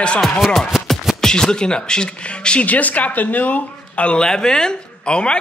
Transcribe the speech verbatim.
song. Hold on. She's looking up. She's she just got the new eleven. Oh my